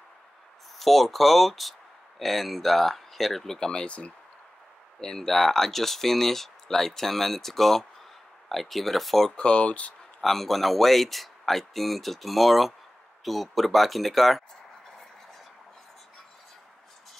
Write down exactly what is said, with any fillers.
four coats, and uh, headers look amazing. And uh, I just finished like ten minutes ago. I give it a four coats. I'm gonna wait, I think, until tomorrow to put it back in the car.